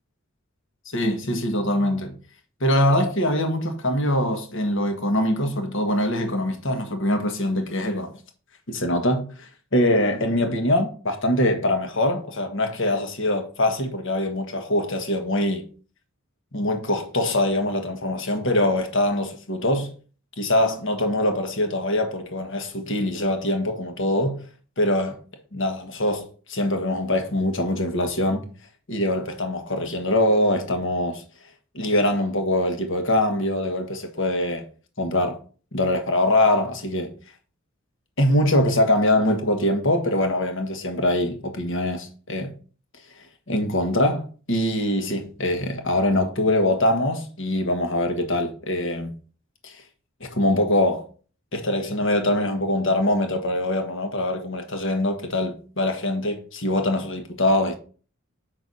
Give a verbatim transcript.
Sí, sí, sí, totalmente. Pero la verdad es que había muchos cambios en lo económico, sobre todo, bueno, él es economista, es nuestro primer presidente que es economista. Y se nota. Eh, en mi opinión, bastante para mejor. O sea, no es que haya sido fácil porque ha habido mucho ajuste, ha sido muy, muy costosa, digamos, la transformación, pero está dando sus frutos. Quizás no todo el mundo lo percibe todavía porque, bueno, es sutil y lleva tiempo, como todo, pero eh, nada, nosotros siempre fuimos un país con mucha, mucha inflación y de golpe estamos corrigiéndolo, estamos liberando un poco el tipo de cambio, de golpe se puede comprar dólares para ahorrar, así que es mucho lo que se ha cambiado en muy poco tiempo, pero bueno, obviamente siempre hay opiniones eh, en contra. Y sí, eh, ahora en octubre votamos y vamos a ver qué tal. Eh, es como un poco, esta elección de medio término es un poco un termómetro para el gobierno, ¿no? Para ver cómo le está yendo, qué tal va la gente, si votan a sus diputados